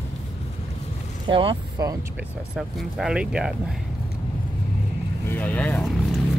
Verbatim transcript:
É uma fonte, pessoal, só que não tá ligado. E aí é, ó.